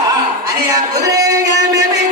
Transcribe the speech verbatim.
आणि या कुत्रे